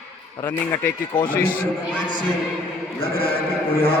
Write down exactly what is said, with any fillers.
Running attack की कोशिश।